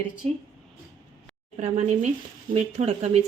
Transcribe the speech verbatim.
मिरची प्रमाणे मीठ मीठ थोडं कमी